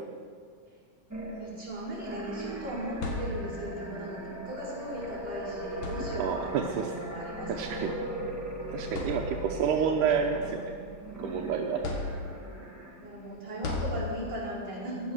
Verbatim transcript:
一応アメリカにしようとは思ってるんですけど、でもなんか物価がすごい高いし、どうしようああ、そうっす。っていうのはあります確かに。ね。確かに今結構その問題ありますよね。この問題が。だからもう台湾とかでもいいかなみたいな。